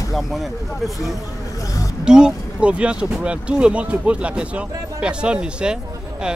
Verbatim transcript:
la monnaie. Ça peut finir. D'où provient ce problème? Tout le monde se pose la question, personne ne sait. Euh,